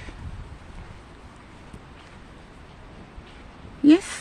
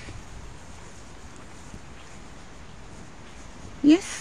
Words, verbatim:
Yes.